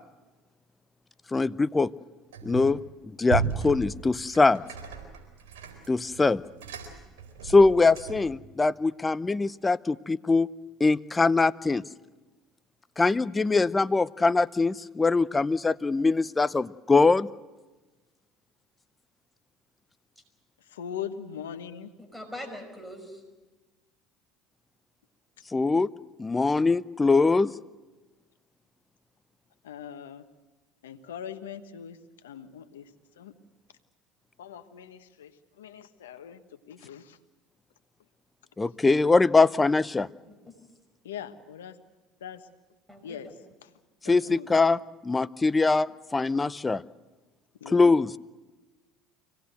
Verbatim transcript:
from a Greek word, you know, diakonis, to serve, to serve. So we are saying that we can minister to people in carnal things. Can you give me an example of carnal things where we can minister to ministers of God? Food, money. You can buy them clothes. Food, money, clothes. Uh, encouragement with um, some form of ministry, ministering to people. Okay, what about financial? Yeah, well, that's, that's, yes. Physical, material, financial, clothes.